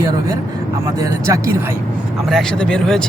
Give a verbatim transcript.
আরবের আমাদের জাকির ভাই, আমরা একসাথে বের হয়েছি।